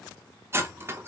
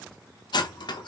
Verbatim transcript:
(no speech)